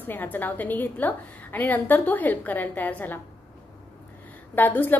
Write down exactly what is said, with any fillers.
स्नेहाचं नाव त्यांनी घेतलं आणि नंतर तो हेल्प करायला तयार झाला. दादूसला